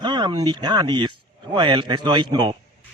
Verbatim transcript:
Tam nicht gar nichts. Well, das soll ich noch.